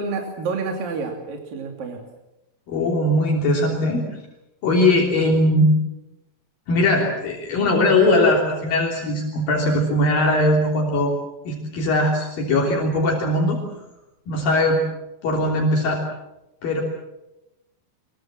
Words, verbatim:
na- doble nacionalidad, es chileno español. Oh, muy interesante. Oye, em, mira, eh, es una buena duda la- al final si comprarse perfumes árabes o cuando quizás se quedó ajeno un poco a este mundo, no sabe por dónde empezar. Pero